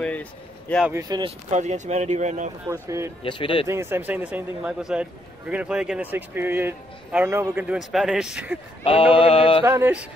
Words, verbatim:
Anyways, yeah, we finished Cards Against Humanity right now for fourth period. Yes, we did. I'm, I'm saying the same thing Michael said. We're going to play again in sixth period. I don't know what we're going to do in Spanish. I don't uh, know what we're going to do in Spanish.